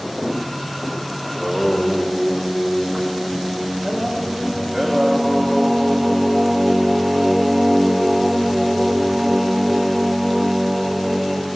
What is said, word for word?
(no speech)